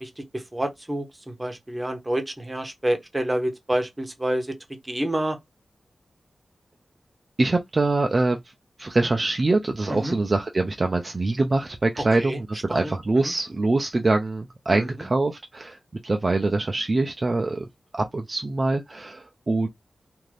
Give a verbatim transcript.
richtig bevorzugst, zum Beispiel, ja, 'n deutschen Herspe Steller wie jetzt beispielsweise Trigema? Ich habe da, äh, recherchiert. Das ist auch so Mhm. 'ne Sache, die habe ich damals nie gemacht bei Okay, Kleidung, ne? Bin spannend. einfach Mhm. los losgegangen, Mhm. eingekauft. Mittlerweile recherchiere ich da, äh, ab und zu mal und